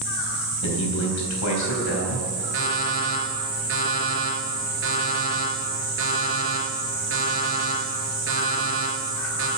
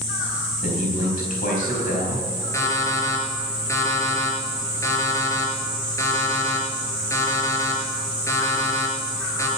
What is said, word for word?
Then he blinked twice at Belle.